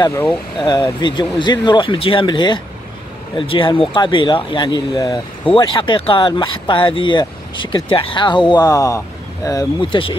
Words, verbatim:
تابعوا الفيديو. نزيد نروح من جهه ملهيه الجهه المقابله. يعني هو الحقيقه المحطه هذه الشكل تاعها هو متش